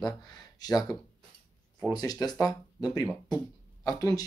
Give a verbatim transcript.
Da? Și dacă folosești ăsta, dăm prima. Pum. Atunci